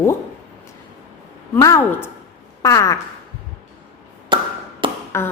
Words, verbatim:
mouth ปาก